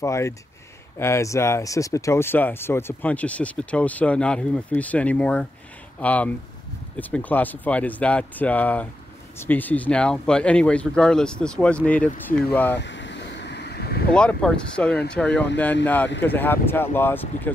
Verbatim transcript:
classified as uh, Cysbitosa. So it's a punch of Cysbitosa, not Haemaphysa anymore. Um, it's been classified as that uh, species now. But anyways, regardless, this was native to uh, a lot of parts of southern Ontario, and then uh, because of habitat loss, because